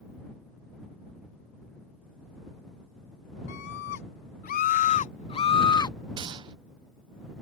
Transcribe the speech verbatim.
(no speech)